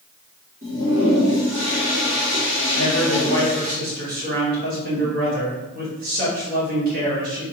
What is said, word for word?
Never did wife or sister surround husband or brother with such loving care as she